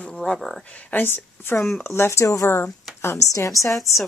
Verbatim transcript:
rubber. And I, from leftover um, stamp sets, so